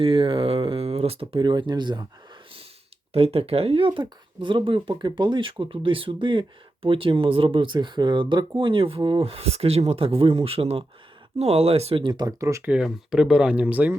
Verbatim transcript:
розтопирювати не можна. Та й таке. Я так зробив поки паличку туди-сюди, потім зробив цих драконів, скажімо так, вимушено. Ну, але сьогодні так, трошки прибиранням